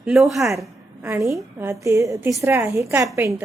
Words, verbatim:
लोहार आणि ते तिसरा आहे कार्पेंटर.